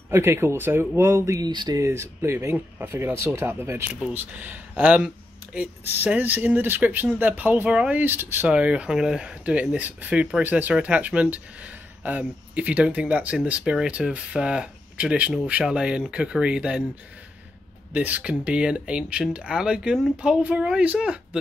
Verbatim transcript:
Okay, cool. So while the yeast is blooming, I figured I'd sort out the vegetables. Um, it says in the description that they're pulverised, so I'm going to do it in this food processor attachment. Um, if you don't think that's in the spirit of uh, traditional Chilean cookery, then this can be an ancient Allegan pulverizer that